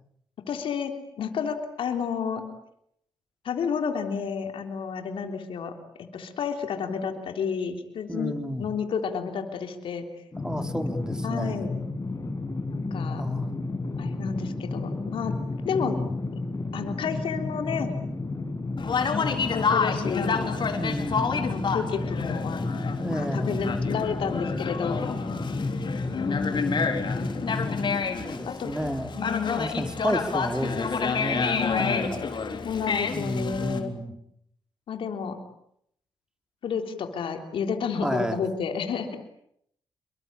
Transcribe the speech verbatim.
私、なかなか、あの、食べ物がね、あの、あれなんですよ。えっと、スパイスがダメだったり、う羊のん。肉がダメだったりして、ああ、そうなんですね。はい。なんか、ああれなんですけど、まあ、でも、あの、海鮮もね、Well, I don't want to eat his 珍 eyes しい、because あ that would の、destroy the vision, so I'll eat his プー butt. ケットでも、えあ、食べえ、られたんですけれど、You've never been married, huh? Never been married. あと、ねう I'm a girl ん、that 確かに eats スパイ donut スが butts 多い because で no す one would ね。marry Yeah, me, yeah, that's right? a good one. そうなんですよ Okay. ね。まあでも、フルーツとかゆで卵を食べはい。て